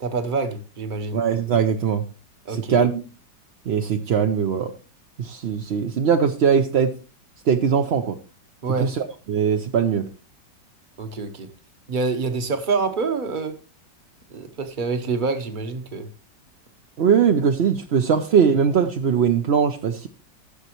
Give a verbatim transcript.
T'as pas de vague, j'imagine. Ouais, c'est ça, exactement. C'est Ok. calme, et c'est calme, et voilà. C'est c'est- c'est bien quand c'était avec, c'était avec c'était avec tes enfants, quoi. T'es tout Ouais. seul, mais c'est pas le mieux. Ok, ok. Il y a, il y a des surfeurs un peu euh, euh, parce qu'avec les vagues, j'imagine que. Oui, oui, mais comme je t'ai dit, tu peux surfer, et même toi, tu peux louer une planche facile.